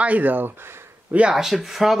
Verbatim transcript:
Why though? Yeah, I should probably